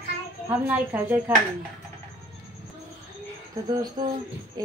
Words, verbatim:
हम नहीं खाए, खा लेंगे। तो दोस्तों